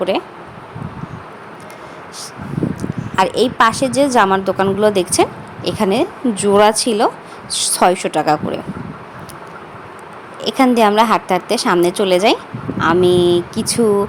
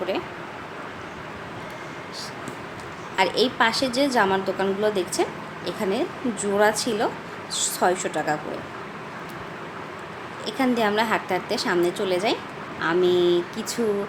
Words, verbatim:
করে। আর এই পাশে যে জামার দোকানগুলো দেখছেন এখানে জোড়া ছিল ছয়শো টাকা করে। এখান দিয়ে আমরা হাঁটতে হাঁটতে সামনে চলে যাই। আমি কিছু